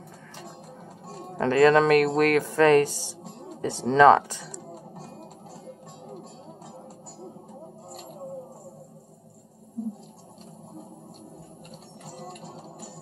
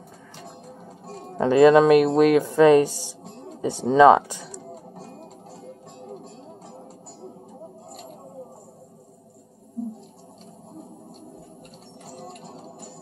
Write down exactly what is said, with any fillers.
And the enemy we face is not.